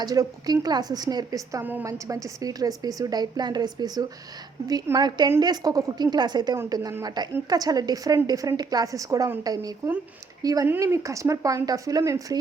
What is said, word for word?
మధ్యలో cooking classes నేర్పిస్తాము. మంచి మంచి sweet recipes, diet plan recipes. మనకు టెన్ డేస్కి ఒక కుకింగ్ క్లాస్ అయితే ఉంటుందన్నమాట. ఇంకా చాలా డిఫరెంట్ డిఫరెంట్ క్లాసెస్ కూడా ఉంటాయి మీకు. ఇవన్నీ మీ కస్టమర్ పాయింట్ ఆఫ్ వ్యూలో మేము ఫ్రీ